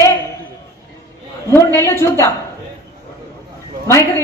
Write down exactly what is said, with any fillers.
మూడు నెలలు చూద్దాం మైక్